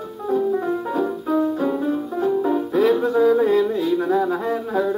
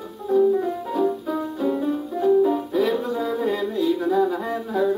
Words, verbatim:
It was early in the evening and I hadn't heard